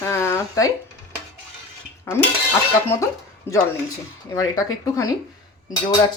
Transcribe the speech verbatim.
তাই আমি আট কাপ মতন জল নিয়েছি। এবার এটাকে একটুখানি জোর আছে